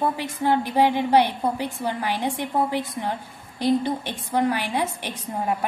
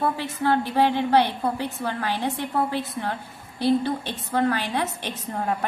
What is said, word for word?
of x naught divided by f of x one minus f of x naught into x one minus x naught.